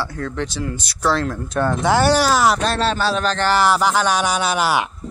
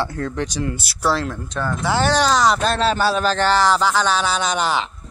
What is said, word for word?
out here bitching and screaming, trying to, turn it off, turn it off, motherfucker,